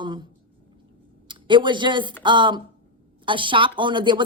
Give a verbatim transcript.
Um, it was just um, a shock on a, there was